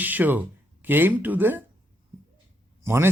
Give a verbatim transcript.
শিষ্য came to the